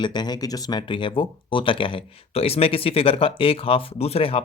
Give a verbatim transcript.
लेते हैं कि जो सिमेट्री है वो होता क्या है। तो इसमें किसी फिगर का एक हाफ दूसरे हाफ